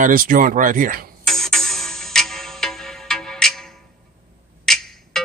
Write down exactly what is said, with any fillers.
This joint right here.